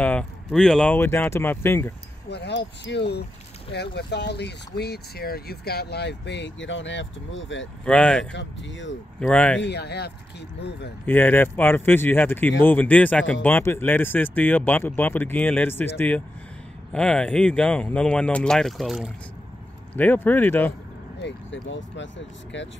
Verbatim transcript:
uh, reel all the way down to my finger. What helps you uh, with all these weeds here, you've got live bait. You don't have to move it. Right. It'll come to you. Right. Me, I have to keep moving. Yeah, that artificial, you have to keep yep. moving. This, so, I can bump it, let it sit still, bump it, bump it again, let it sit yep. still. All right, he's gone. Another one of them lighter color ones. They are pretty though. Hey, they both methods catch